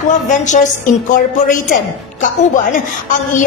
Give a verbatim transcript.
Aqua Ventures Incorporated. Kauban ang